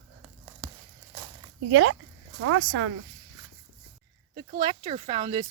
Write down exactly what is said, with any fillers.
You get it? Awesome. The collector found this